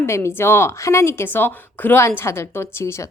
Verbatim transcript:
뱀이죠. 하나님께서 그러한 자들도 지으셨다.